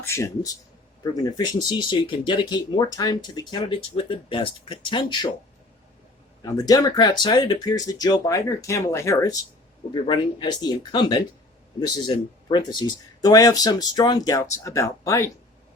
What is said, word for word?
options, improving efficiency so you can dedicate more time to the candidates with the best potential. On the Democrat side, it appears that Joe Biden or Kamala Harris will be running as the incumbent, and this is in parentheses, though I have some strong doubts about Biden.